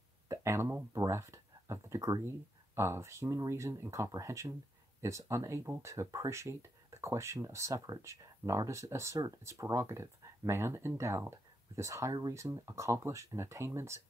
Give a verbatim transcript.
The animal bereft of the degree of human reason and comprehension is unable to appreciate the question of suffrage, nor does it assert its prerogative. Man endowed with his higher reason, accomplished in attainments